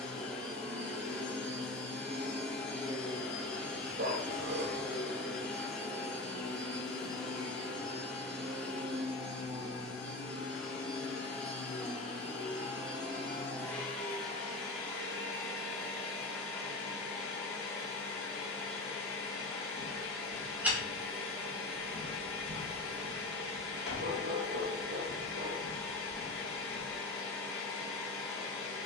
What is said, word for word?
(no speech)